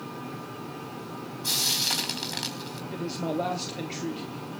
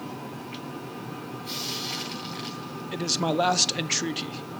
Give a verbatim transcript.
It is my last entreaty.